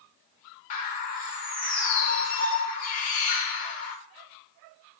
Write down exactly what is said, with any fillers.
(no speech)